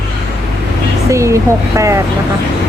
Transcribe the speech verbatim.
สี่หกแปดนะคะ